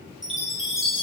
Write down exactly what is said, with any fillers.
(no speech)